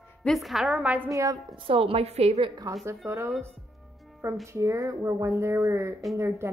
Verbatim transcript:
This kind of reminds me of, so my favorite concept photos from Tier were when they were in their denim